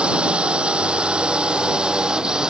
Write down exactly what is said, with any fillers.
(no speech)